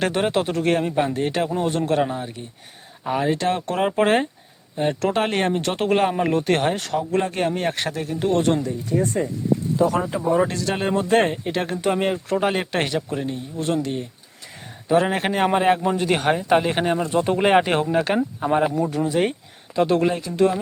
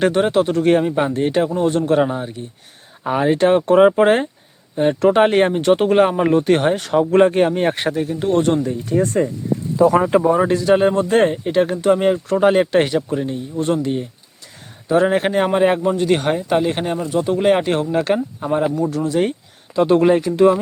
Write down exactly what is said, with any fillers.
ধরে ততটুকুই আমি বাঁধি, এটা কোনো ওজন করা না আর কি। আর এটা করার পরে টোটালি আমি যতগুলো আমার লতি হয় সবগুলাকে আমি একসাথে কিন্তু ওজন দেই, ঠিক আছে। তখন একটা বড় ডিজিটালের মধ্যে এটা কিন্তু আমি টোটালি একটা হিসাব করে নিই ওজন দিয়ে। ধরেন এখানে আমার এক মন যদি হয় তাহলে এখানে আমার যতগুলাই আটি হোক না কেন আমার মুড অনুযায়ী ততগুলাই কিন্তু আমি